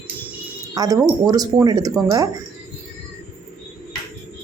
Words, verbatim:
அதுவும் ஒரு ஸ்பூன் எடுத்துக்கோங்க.